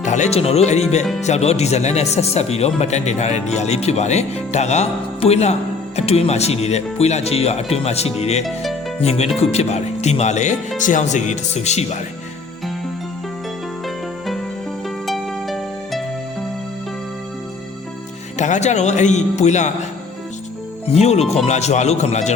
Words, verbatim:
ဒါလည်းကျွန်တော်တို့အဲ့ဒီဘက်ရောက်တော့ဒီဇလန်နဲ့ဆက်ဆက်ပြီးတော့မှတ်တမ်းတင်ထားတဲ့နေရာလေးဖြစ်ပါတယ်ဒါကပွေးလာအတွင်းမှာရှိနေတဲ့ပွေးလာကြီးရွာအတွင်းမှာရှိနေတဲ့မြင်ကွင်းတစ်ခုဖြစ်ပါတယ်ဒီမှာလည်းရှေးဟောင်းစိတ်ကြီးတစ်စုရှိပါတယ်ဒါကကြတော့အဲ့ဒီပွေးလာမြို့လို့ခေါ်မလားရွာလို့ခေါ်မလား